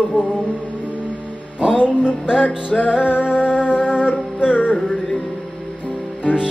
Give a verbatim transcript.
On the backside of dirty